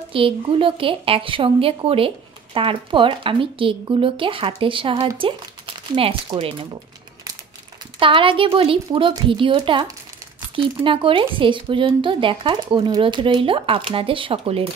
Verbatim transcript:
কেকগুলোকে একসঙ্গে করে তারপর আমি কেকগুলোকে হাতের সাহায্যে ম্যাশ করে নেব। তার আগে বলি, পুরো ভিডিওটা স্কিপ না করে শেষ পর্যন্ত দেখার অনুরোধ রইল আপনাদের সকলের